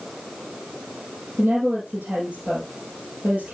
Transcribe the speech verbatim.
Benevolence at times spoke, but his